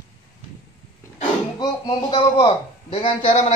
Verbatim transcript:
Membuk, membuk apa, Pok? Dengan cara mana?